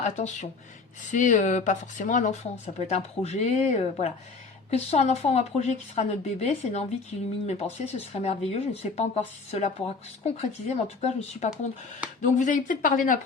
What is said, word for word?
Attention, c'est euh, pas forcément un enfant, ça peut être un projet, euh, voilà. Que ce soit un enfant ou un projet qui sera notre bébé, c'est une envie qui illumine mes pensées, ce serait merveilleux. Je ne sais pas encore si cela pourra se concrétiser, mais en tout cas, je ne suis pas contre. Donc, vous allez peut-être parler d'un